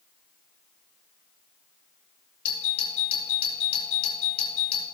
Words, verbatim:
(no speech)